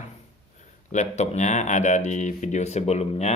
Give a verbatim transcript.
laptopnya ada di video sebelumnya.